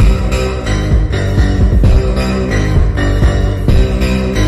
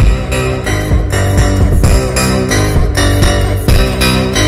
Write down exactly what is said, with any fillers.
(no speech)